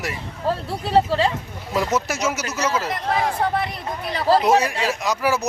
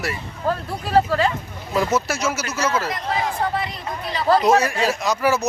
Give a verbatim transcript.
দু কিলো করে, মানে প্রত্যেক জনকে দু কিলো করে? সবারই দু কিলো। আপনারা